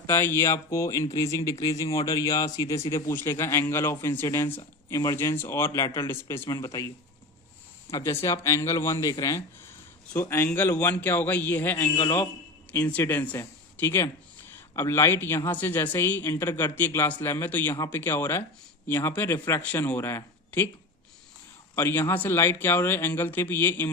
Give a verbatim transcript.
ये आपको increasing decreasing order या सीधे सीधे पूछ लेगा एंगल ऑफ इंसिडेंस, इमरजेंस और लैटरल डिस्प्लेसमेंट बताइए। अब जैसे आप एंगल वन देख रहे हैं, सो एंगल वन क्या होगा, ये है एंगल ऑफ इंसिडेंस है, ठीक है। अब लाइट यहाँ से जैसे ही एंटर करती है ग्लास स्लैब में तो यहाँ पे क्या हो रहा है, यहाँ पे रिफ्रैक्शन हो रहा है, ठीक। और यहाँ से लाइट क्या हो रहा है एंगल थ्री पे, ये